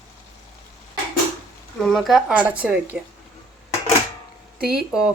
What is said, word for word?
നമുക്ക് അടച്ച് വയ്ക്കാം. തീ ഓഫ്